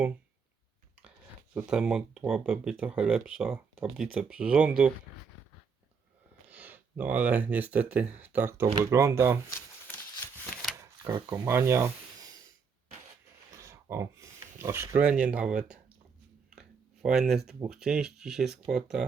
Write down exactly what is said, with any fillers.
Tutaj mogłaby być trochę lepsza tablica przyrządów. No ale niestety tak to wygląda. Kalkomania. O, oszklenie nawet. Fajne, z dwóch części się składa.